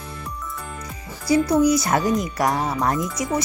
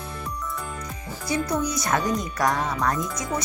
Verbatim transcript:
찜통이 작으니까 많이 찌고